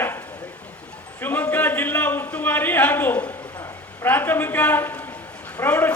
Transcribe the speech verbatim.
ಶಿವಮೊಗ್ಗ ಜಿಲ್ಲಾ ಉಸ್ತುವಾರಿ ಹಾಗೂ ಪ್ರಾಥಮಿಕ ಪ್ರೌಢ